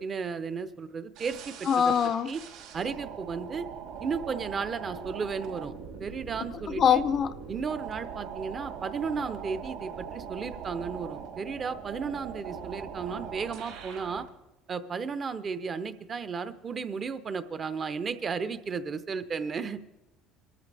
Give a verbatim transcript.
பின்ன அது என்ன சொல்றது? தேர்ச்சி ஆ. பெற்றத பத்தி அறிவிப்பு வந்து, இன்னும் கொஞ்ச நாள்ல நான் சொல்லுவேன்னு வரும். சரிடான்னு சொல்லிட்டு, ஆமா. இன்னொரு நாள் பார்த்தீங்கன்னா, பதினொன்னாம் தேதி இதை பற்றி சொல்லியிருக்காங்கன்னு வரும். சரிடா பதினொன்னாம் தேதி சொல்லியிருக்காங்களான்னு வேகமா போனா, அ பதினொன்னாம் தேதி அன்னைக்கு தான் எல்லாரும் கூடி முடிவு பண்ண போறாங்களாம். என்னைக்கு அறிவிக்கிறது ரிசல்ட்டுன்னு.